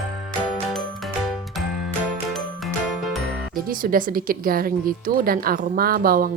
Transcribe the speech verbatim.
Jadi sudah sedikit garing gitu dan aroma bawang